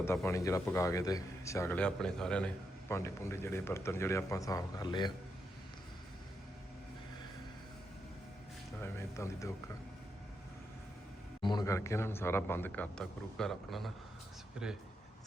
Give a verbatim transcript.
ਤਾਂ ਪਾਣੀ ਜਿਹੜਾ ਪਕਾ ਕੇ ਤੇ ਛਕ ਲਿਆ ਆਪਣੇ ਸਾਰਿਆਂ ਨੇ। ਭਾਂਡੇ ਭੁੰਡੇ ਜਿਹੜੇ ਬਰਤਨ ਜਿਹੜੇ ਆਪਾਂ ਸਾਫ਼ ਕਰ ਲਏ ਆ। ਐਵੇਂ ਇੱਦਾਂ ਦੀ ਦੁੱਖ ਮੁਣ ਕਰਕੇ ਇਹਨਾਂ ਨੂੰ ਸਾਰਾ ਬੰਦ ਕਰਤਾ ਗੁਰੂ ਘਰ ਆਪਣਾ ਨਾ। ਸਵੇਰੇ